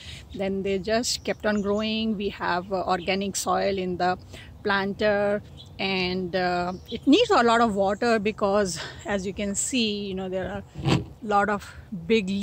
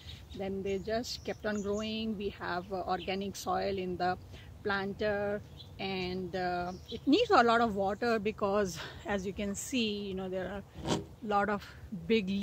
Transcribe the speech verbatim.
Then they just kept on growing. We have uh, organic soil in the planter, and uh, it needs a lot of water because, as you can see, you know, there are a lot of big